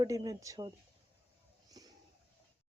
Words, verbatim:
ডিমের ঝোল।